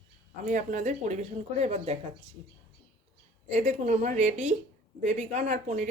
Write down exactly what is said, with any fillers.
আমি আপনাদের পরিবেশন করে এবার দেখাচ্ছি। এই দেখুন আমার রেডি বেবিকর্ন আর পনির